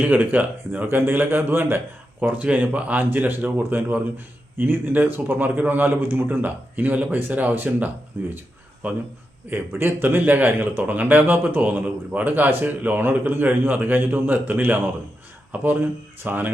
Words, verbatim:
എടുക്കുക, ഇതിനൊക്കെ എന്തെങ്കിലുമൊക്കെ ഇത് വേണ്ടേ. കുറച്ച് കഴിഞ്ഞപ്പോൾ ആ അഞ്ച് ലക്ഷം രൂപ കൊടുത്തതിന് പറഞ്ഞു, ഇനി ഇതിൻ്റെ സൂപ്പർ മാർക്കറ്റ് വാങ്ങാൻ വല്ല ബുദ്ധിമുട്ടുണ്ടോ, ഇനി വല്ല പൈസയുടെ ആവശ്യമുണ്ടോ എന്ന് ചോദിച്ചു. പറഞ്ഞു എവിടെ എത്തണില്ല കാര്യങ്ങൾ, തുടങ്ങണ്ടേന്നാണ് ഇപ്പോൾ തോന്നുന്നത്, ഒരുപാട് കാശ് ലോൺ എടുക്കണം കഴിഞ്ഞു, അത് കഴിഞ്ഞിട്ടൊന്നും എത്തണില്ല എന്ന് പറഞ്ഞു. അപ്പോൾ പറഞ്ഞു സാധനങ്ങൾ